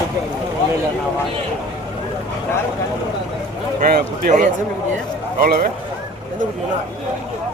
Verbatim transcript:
குட்டி எவ்வளவு? எவ்வளவு?